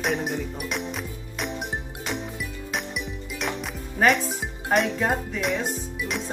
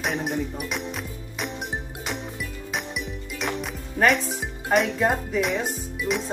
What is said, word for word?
tayo ng ganito. Next, I got this dun sa